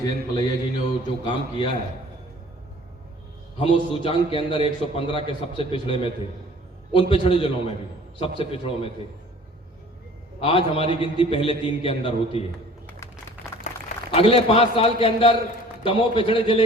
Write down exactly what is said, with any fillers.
जयंत मलैया जी ने जो काम किया है, हम उस सूचांक के अंदर एक सौ पंद्रह के सबसे पिछड़े में थे, उन पिछड़े जिलों में भी सबसे पिछड़ों में थे। आज हमारी गिनती पहले तीन के अंदर होती है। अगले पांच साल के अंदर दमोह पिछड़े जिले